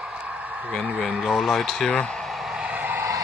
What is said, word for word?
Again, we're in low light here.